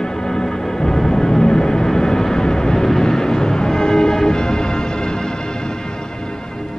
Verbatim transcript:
(no speech)